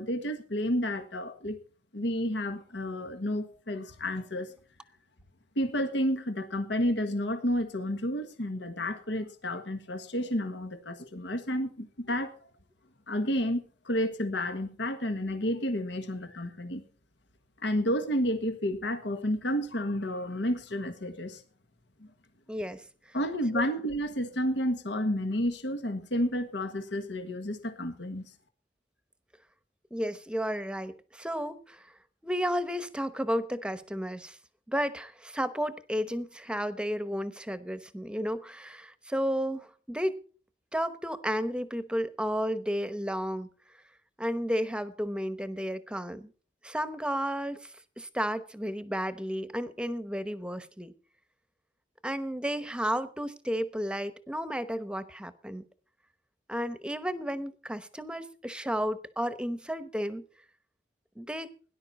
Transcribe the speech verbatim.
they just blame that uh, like we have uh, no fixed answers. People think the company does not know its own rules, and that creates doubt and frustration among the customers, and that again creates a bad impact and a negative image on the company. And those negative feedback often comes from the mixed messages. Yes. Only So one clear system can solve many issues, and simple processes reduces the complaints. yes, you are right. So we always talk about the customers, but support agents have their own struggles, you know. So they talk to angry people all day long and they have to maintain their calm. Some calls starts very badly and end very worstly, and they have to stay polite no matter what happened. And even when customers shout or insult them, they